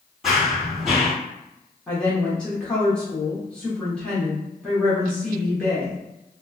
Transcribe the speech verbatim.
I then went to the colored school, superintended by Reverend C B Bay.